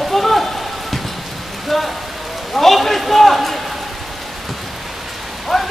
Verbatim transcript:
Go, Christoph!